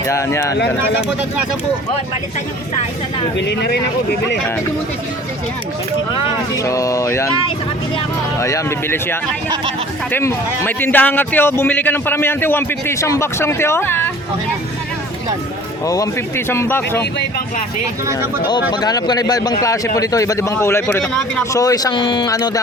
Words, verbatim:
Yan, yan. Nasa po, nasa po. Oh, palitan yung isa, isa lang. Bibili na rin ako, bibili. Yan. So, yan. Ayan, bibili siya. Tim, may tindahan nga, Tio. Bumili ka ng paramihan, Tio. one fifty isang box lang, Tio. Oh, one fifty isang box, oh. Iba-ibang klase. Oh, maghanap ka na iba-ibang klase po dito, iba-ibang kulay po dito. So, isang ano